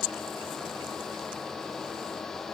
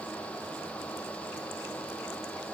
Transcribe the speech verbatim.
(no speech)